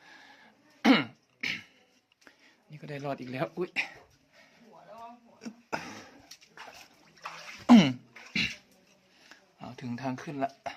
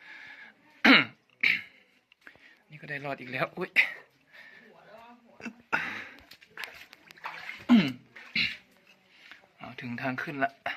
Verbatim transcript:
นี่ก็ได้รอดอีกแล้วอุ้ยเอาถึงทางขึ้นละ